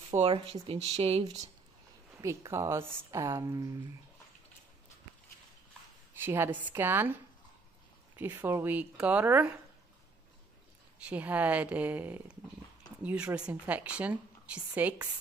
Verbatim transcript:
before she's been shaved because um, she had a scan before we got her. She had a uterus infection. She's six.